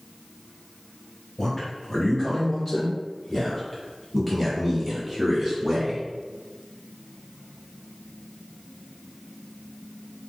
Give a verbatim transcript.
"What, are you coming, Watson?" he asked, looking at me in a curious way.